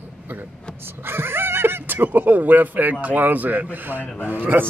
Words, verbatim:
Okay. So do a whiff and close it. That's